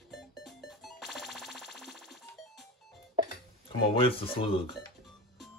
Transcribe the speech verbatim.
Come on, where's the slug?